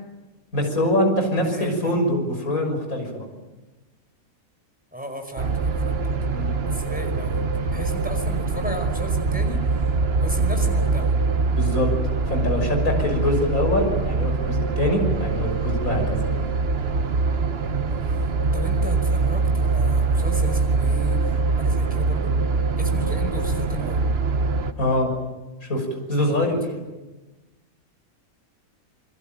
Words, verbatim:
بس هو انت في نفس الفندق بفروع مختلفة. اه اه فهمتك فهمتك. بس رايق ده، بحيث انت اصلا بتتفرج على مسلسل تاني بس بنفس المحتوى. بالظبط، فانت لو شدك الجزء الاول هيعجبك الجزء التاني هيعجبك الجزء وهكذا. طب انت اتفرجت على مسلسل اسمه ايه؟ حاجه زي كده برضه، اسمه ذا اند اوف سكند وور. اه شفته بس ده صغير.